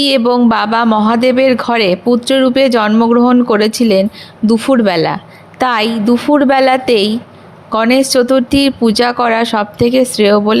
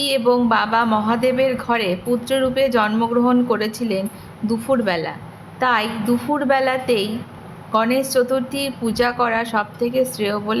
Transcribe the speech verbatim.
এবং বাবা মহাদেবের ঘরে পুত্ররূপে জন্মগ্রহণ করেছিলেন দুপুরবেলা, তাই দুপুরবেলাতেই গণেশ চতুর্থীর পূজা করা সবথেকে শ্রেয় বলে